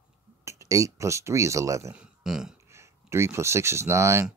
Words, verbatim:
eight plus three is eleven. Mm. three plus six is nine.